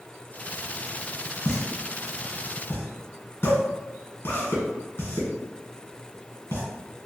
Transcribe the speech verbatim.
(no speech)